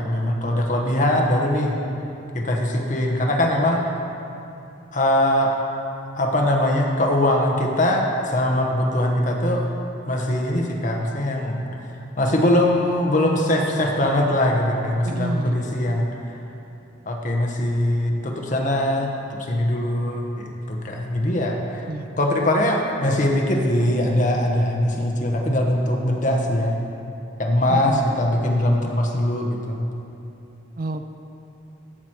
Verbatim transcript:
memang kalau ada kelebihan baru nih kita sisipin, karena kan memang uh, apa namanya keuangan kita sama kebutuhan kita tuh masih ini sih kan, maksudnya masih belum belum safe safe banget lah gitu kan, masih dalam kondisi yang oke okay, masih tutup sana tutup sini dulu gitu kan. Jadi ya kalau triparnya masih pikir sih ada ada masih kecil tapi dalam bentuk benda sih ya, kayak emas kita bikin dalam bentuk emas dulu gitu.